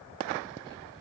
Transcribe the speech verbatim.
(no speech)